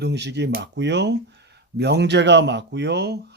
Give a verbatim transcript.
등식이 맞고요. 명제가 맞고요.